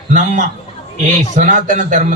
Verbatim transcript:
ನಮ್ಮ ಈ ಸನಾತನ ಧರ್ಮ